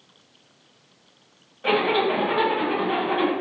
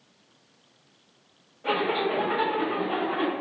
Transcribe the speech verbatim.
(no speech)